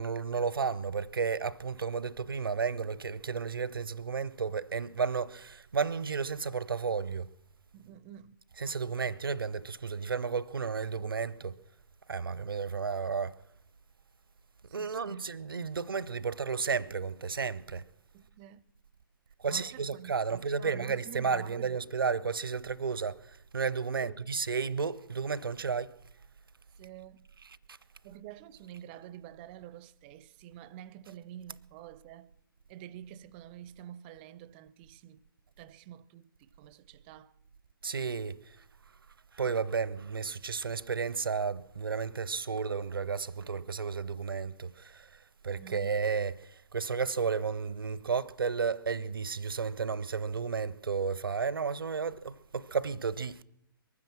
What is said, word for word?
non, non lo fanno perché appunto come ho detto prima vengono, chiedono le sigarette senza documento e vanno, vanno in giro senza portafoglio, senza documenti. Noi abbiamo detto scusa, ti ferma qualcuno, non hai il documento, eh ma che mi devi fermare? Non, il documento devi portarlo sempre con te, sempre. Sì. Ma Qualsiasi cosa certo accada, non puoi sapere, magari stai male, devi andare in ospedale, qualsiasi altra cosa, non hai il documento, chi sei? Boh, il documento non ce l'hai. sì. Ma più che altro non sono in grado di badare a loro stessi, ma neanche per le minime cose. Ed è lì che secondo me li stiamo fallendo tantissimi, tantissimo tutti come società. Sì, poi vabbè, mi è successa un'esperienza veramente assurda con un ragazzo appunto per questa cosa del documento, Mm. perché questo ragazzo voleva un, un cocktail e gli dissi giustamente no, mi serve un documento e fa, eh no, ma sono, ho, ho capito, ti,